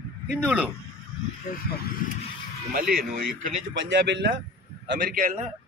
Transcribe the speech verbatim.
హిందువులు. మళ్ళీ నువ్వు ఇక్కడి నుంచి పంజాబ్ వెళ్ళినా, అమెరికా వెళ్ళినా